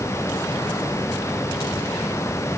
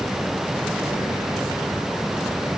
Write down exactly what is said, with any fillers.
(no speech)